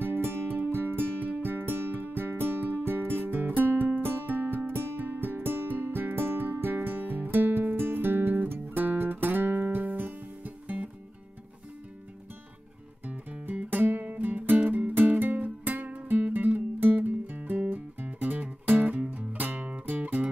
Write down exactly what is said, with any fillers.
(no speech)